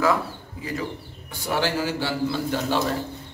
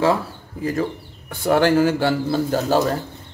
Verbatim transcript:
ये जो सारा इन्होंने गंद मंद डाला हुआ है